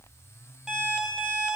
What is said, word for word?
(no speech)